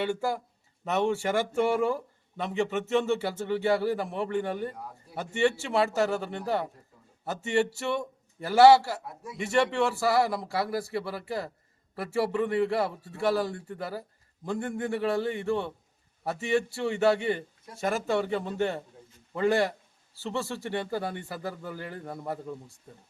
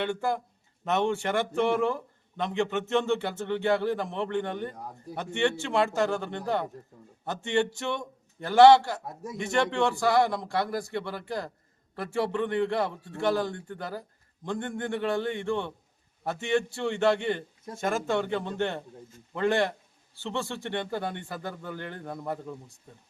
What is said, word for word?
ಹೇಳ್ತಾ ನಾವು ಶರತ್ ಅವರು ನಮಗೆ ಪ್ರತಿಯೊಂದು ಕೆಲಸಗಳಿಗೆ ಆಗಲಿ ನಮ್ಮ ಹೋಬಳಿನಲ್ಲಿ ಅತಿ ಹೆಚ್ಚು ಮಾಡ್ತಾ ಇರೋದ್ರಿಂದ ಅತಿ ಹೆಚ್ಚು ಎಲ್ಲ ಬಿ ಜೆ ಪಿಯವರು ಸಹ ನಮ್ಮ ಕಾಂಗ್ರೆಸ್ಗೆ ಬರೋಕ್ಕೆ ಪ್ರತಿಯೊಬ್ಬರು ನೀವೀಗ ತುದಿಗಾಲಲ್ಲಿ ನಿಂತಿದ್ದಾರೆ. ಮುಂದಿನ ದಿನಗಳಲ್ಲಿ ಇದು ಅತಿ ಹೆಚ್ಚು ಇದಾಗಿ ಶರತ್ ಅವರಿಗೆ ಮುಂದೆ ಒಳ್ಳೆ ಶುಭ ಸೂಚನೆ ಅಂತ ನಾನು ಈ ಸಂದರ್ಭದಲ್ಲಿ ಹೇಳಿ ನನ್ನ ಮಾತುಗಳು ಮುಗಿಸ್ತೇನೆ.